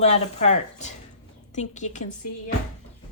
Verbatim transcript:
that apart. Think you can see it?